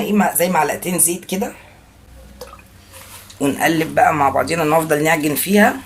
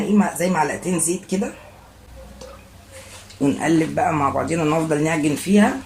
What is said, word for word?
زي معلقتين زيت كده، ونقلب بقى مع بعضينا، نفضل نعجن فيها